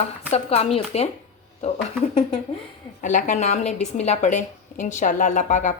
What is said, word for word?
सब काम ही होते हैं। तो अल्लाह का नाम लें, बिस्मिल्लाह पढ़ें, इंशाल्लाह अल्लाह पाक आप